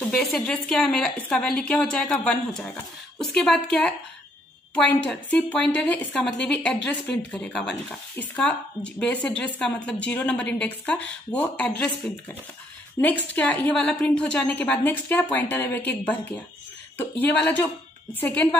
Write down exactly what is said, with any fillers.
तो base address क्या है मेरा, इसका वैल्यू क्या हो जाएगा, वन हो जाएगा। उसके बाद क्या है, पॉइंटर, सिर्फ पॉइंटर है, इसका मतलब ये एड्रेस प्रिंट करेगा वन का, इसका बेस एड्रेस का मतलब जीरो नंबर इंडेक्स का वो एड्रेस प्रिंट करेगा। नेक्स्ट क्या, ये वाला प्रिंट हो जाने के बाद नेक्स्ट क्या है, पॉइंटर एक एक बढ़ गया, तो ये वाला जो सेकेंड